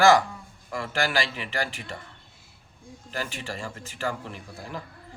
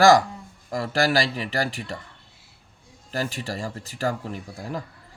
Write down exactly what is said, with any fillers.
हाँ tan ninety tan theta tan theta यहाँ पे थीटा हमको नहीं पता है ना।